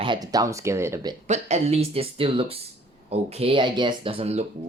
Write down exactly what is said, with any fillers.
I had to downscale it a bit, but at least it still looks okay, I guess. Doesn't look